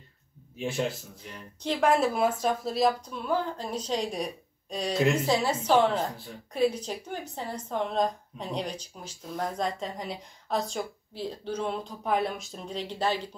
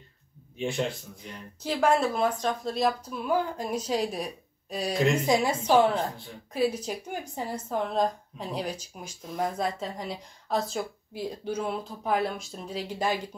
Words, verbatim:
yaşarsınız yani. Ki ben de bu masrafları yaptım ama hani şeydi e, bir sene sonra kredi çektim ve bir sene sonra hani Hı-hı. eve çıkmıştım. Ben zaten hani az çok bir durumumu toparlamıştım. Direkt gider gitmez